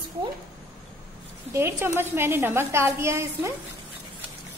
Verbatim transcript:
Spoon डेढ़ चम्मच मैंने नमक डाल दिया है इसमें।